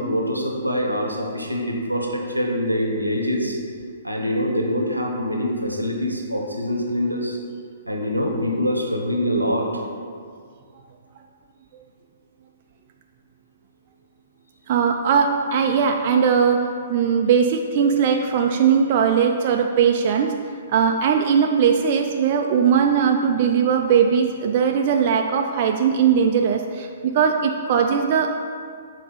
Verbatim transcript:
water supply or sufficient infrastructure in their villages, and you know they don't have many facilities, oxygen cylinders, and you know people are struggling a lot. Uh, uh, uh, yeah, and uh, mm, basic things like functioning toilets or patients, uh, and in a places where women uh, to deliver babies, there is a lack of hygiene in dangerous because it causes the